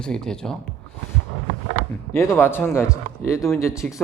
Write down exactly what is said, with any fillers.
되죠. 얘도 마찬가지. 얘도 이제 직선